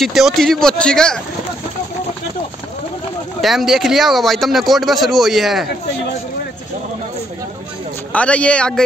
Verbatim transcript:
तेजी बच्ची का टाइम देख लिया होगा भाई तुमने, कोर्ट में शुरू हुई है। अरे ये आगे